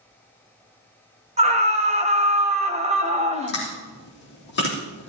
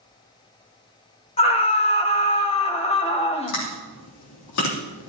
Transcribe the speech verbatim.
Ah!